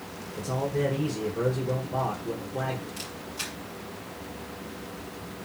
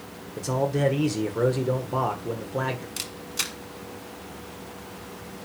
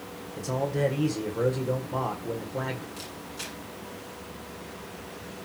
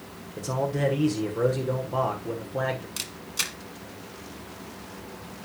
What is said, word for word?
It's all dead easy if Rosie don't balk when the flag